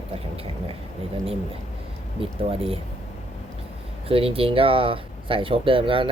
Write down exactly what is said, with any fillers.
แต่แข็งๆหน่อยนี่ก็นิ่มเลยบิดตัวดีคือจริงๆก็ใส่โชคเดิมก็